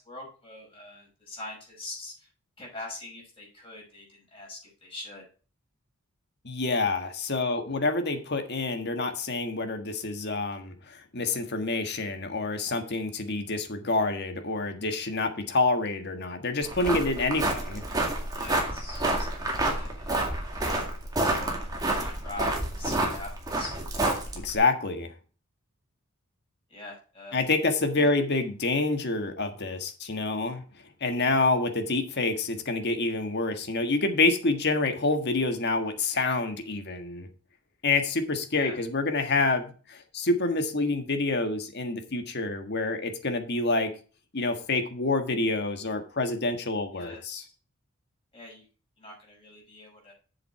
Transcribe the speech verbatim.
World quote, uh, the scientists kept asking if they could, they didn't ask if they should. Yeah, so whatever they put in, they're not saying whether this is um, misinformation or something to be disregarded or this should not be tolerated or not. They're just putting it in anything. Yeah, it's just anything, and we're gonna try and see what happens. Exactly. Yeah, I um, think that's the very big danger of this, you know? And now with the deep fakes, it's gonna get even worse. You know, you could basically generate whole videos now with sound even. And it's super scary yeah, because we're gonna have super misleading videos in the future where it's gonna be like, you know, fake war videos or presidential yeah, alerts. yeah. You, you're not gonna really be able to